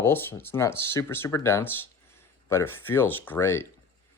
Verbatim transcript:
It's not super, super dense, but it feels great.